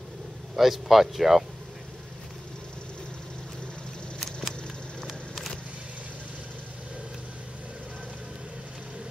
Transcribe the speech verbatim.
Nice putt, Joe.